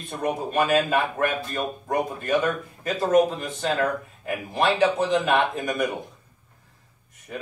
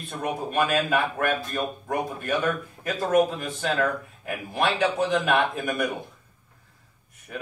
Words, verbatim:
piece of rope at one end, not grab the rope at the other, hit the rope in the center, and wind up with a knot in the middle.